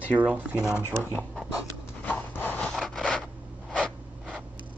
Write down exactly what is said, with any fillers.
Tyrell Phenoms rookie.